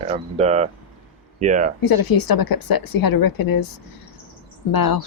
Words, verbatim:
and uh, yeah. He's had a few stomach upsets. He had a rip in his mouth.